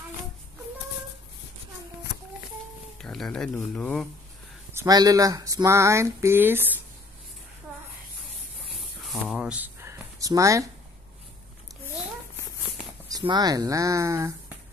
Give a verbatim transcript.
Kalalay Lulu. Smile Lula. Smile. Peace. Horse. Smile. Smile lah.